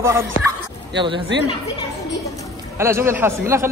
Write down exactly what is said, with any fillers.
بعض. يلا جاهزين؟ هلا جولة الحاسم. لا خلي